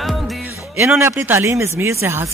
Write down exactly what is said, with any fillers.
इन्होंने अपनी तालीम अजमेर से हासिल